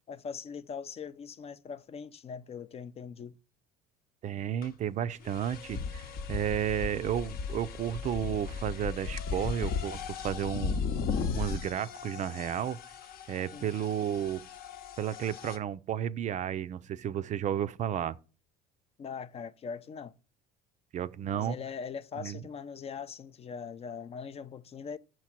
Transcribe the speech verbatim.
vai facilitar o serviço mais para frente, né? Pelo que eu entendi. Tem, tem bastante. É, eu, eu curto fazer a dashboard, eu curto fazer um, uns gráficos na real, é, pelo, pelo aquele programa Power B I, não sei se você já ouviu falar. Ah, cara, pior que não. Pior que Mas não. ele é, ele é fácil de manusear, assim, tu já, já manja um pouquinho, daí